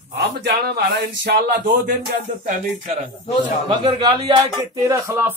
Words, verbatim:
हम जाना हमारा इंशाल्लाह दो दिन के अंदर तहरीर करेंगे, मगर गाली आए कि तेरा खिलाफ